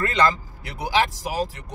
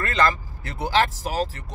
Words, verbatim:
grill am, you go add salt, you go